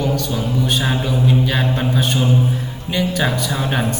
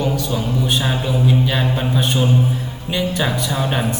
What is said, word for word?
บวงสรวงบูชาดวงวิญญาณบรรพชนเนื่องจากชาวด่าน